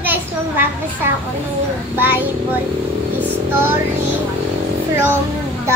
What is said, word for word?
Guys, magbasa ako ng Bible story from